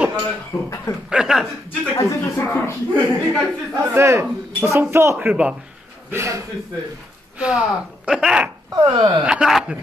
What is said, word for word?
Gdzie te kulki? Biegać wszyscy! Ty, to są to chyba! Biegać wszyscy! Tak!